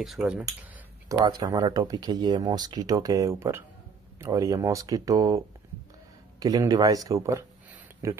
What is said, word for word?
सूरज में। तो आज का हमारा टॉपिक है ये मॉस्किटो के ऊपर और ये मॉस्किटो किलिंग डिवाइस के ऊपर, जो